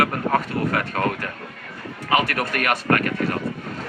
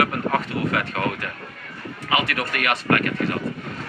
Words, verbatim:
Op een achterhoofd werd gehouden. Altijd op de eerste plek had gezet.